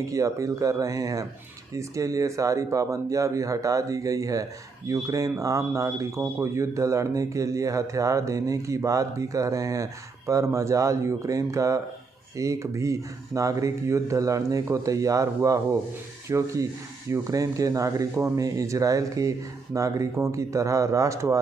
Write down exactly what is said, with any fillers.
की अपील कर रहे हैं। इसके लिए सारी पाबंदियां भी हटा दी गई है। यूक्रेन आम नागरिकों को युद्ध लड़ने के लिए हथियार देने की बात भी कह रहे हैं, पर मजाल यूक्रेन का एक भी नागरिक युद्ध लड़ने को तैयार हुआ हो, क्योंकि यूक्रेन के नागरिकों में इजराइल के नागरिकों की तरह राष्ट्रवाद